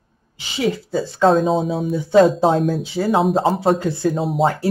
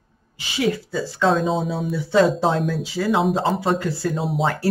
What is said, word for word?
shift that's going on on the third dimension. I'm, I'm focusing on my